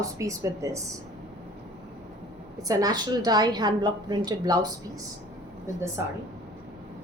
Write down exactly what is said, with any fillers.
blouse piece with this. It's a natural dye hand block printed blouse piece with the sari.